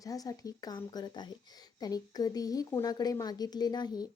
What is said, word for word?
माझ्यासाठी काम करत आहे. त्याने कधीही कोणाकडे मागितले नाही